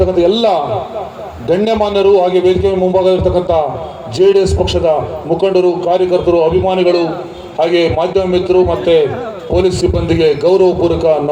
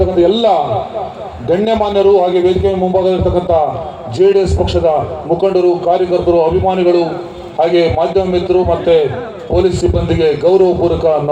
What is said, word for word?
ಎಲ್ಲ ಗಣ್ಯಮಾನ್ಯರು ಹಾಗೆ ವೇದಿಕೆಯ ಮುಂಭಾಗದಲ್ಲಿರ್ತಕ್ಕಂಥ ಜೆ ಡಿ ಎಸ್ ಪಕ್ಷದ ಮುಖಂಡರು, ಕಾರ್ಯಕರ್ತರು, ಅಭಿಮಾನಿಗಳು, ಹಾಗೆ ಮಾಧ್ಯಮ ಮಿತ್ರರು ಮತ್ತೆ ಪೊಲೀಸ್ ಸಿಬ್ಬಂದಿಗೆ ಗೌರವಪೂರ್ವಕ